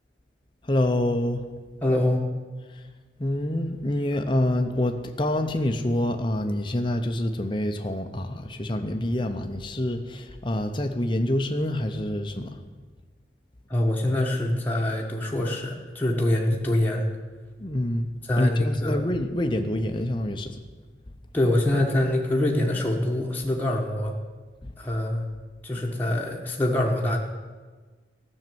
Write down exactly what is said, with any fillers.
Hello，Hello，嗯，你呃，我刚刚听你说啊、呃你现在就是准备从啊、学校里面毕业嘛？你是呃在读研究生还是什么？呃，我现在是在读硕士，就是读研读研，嗯，哦，在你现在是在那个，瑞瑞典读研，相当于是。对，我现在在那个瑞典的首都斯德哥尔摩，呃，就是在斯德哥尔摩大。